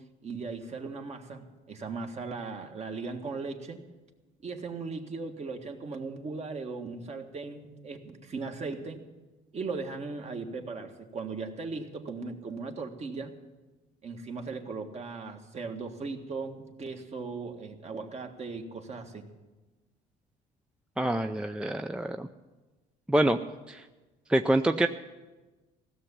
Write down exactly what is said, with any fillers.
y de ahí sale una masa. Esa masa la, la ligan con leche y ese es un líquido que lo echan como en un budare o un sartén eh, sin aceite y lo dejan ahí prepararse. Cuando ya esté listo, como una, como una tortilla, encima se le coloca cerdo frito, queso, eh, aguacate y cosas así. Ay, ay, ay, ay. Bueno, te cuento que